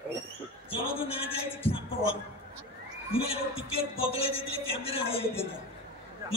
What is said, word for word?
जनक ना जाए खापर टिकेट बदल देते कैमेरा हाई